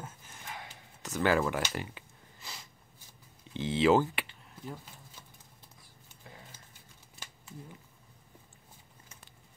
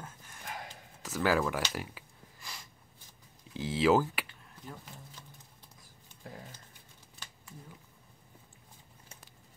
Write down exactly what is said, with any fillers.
Doesn't matter what I think. Yoink. Yep.